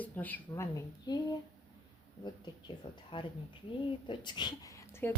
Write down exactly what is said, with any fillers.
Звісно ж, в мене є от такі от гарні квіточки.